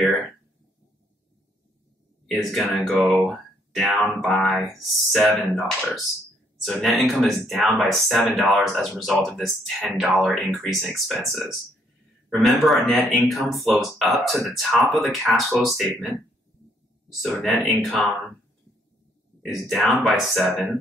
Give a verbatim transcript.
here is gonna go down by seven dollars. So net income is down by seven dollars as a result of this ten dollar increase in expenses. Remember, our net income flows up to the top of the cash flow statement. So net income is down by seven.